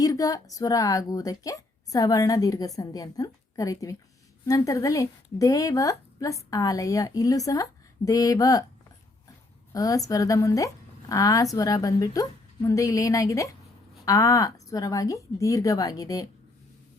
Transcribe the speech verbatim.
ದೀರ್ಘ ಸ್ವರ ಆಗುವುದಕ್ಕೆ ಸವರ್ಣ ದೀರ್ಘ ಸಂಧಿ ಅಂತ ಕರಿತೀವಿ. ನಂತರದಲ್ಲಿ ದೇವ ಪ್ಲಸ್ ಆಲಯ, ಇಲ್ಲೂ ಸಹ ದೇವ ಅ ಸ್ವರದ ಮುಂದೆ ಆ ಸ್ವರ ಬಂದ್ಬಿಟ್ಟು ಮುಂದೆ ಇಲ್ಲೇನಾಗಿದೆ ಆ ಸ್ವರವಾಗಿ ದೀರ್ಘವಾಗಿದೆ.